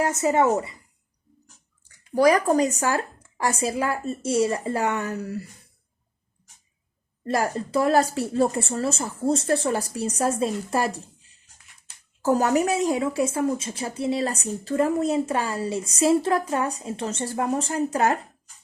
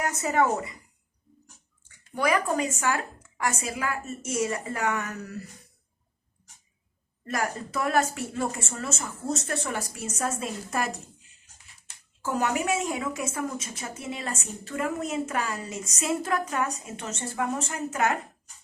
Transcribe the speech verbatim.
voy a hacer ahora? Voy a comenzar a hacer la, la, la, la todas las, lo que son los ajustes o las pinzas de mi talle. Como a mí me dijeron que esta muchacha tiene la cintura muy entrada en el centro atrás, entonces vamos a entrar